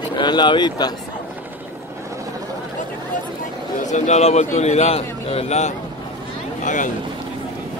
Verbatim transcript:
Vean la vista. Si no se han dado la oportunidad, de verdad, háganlo.